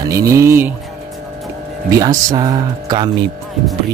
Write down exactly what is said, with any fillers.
ini biasa kami beri